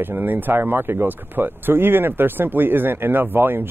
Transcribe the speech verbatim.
and the entire market goes kaput. So even if there simply isn't enough volume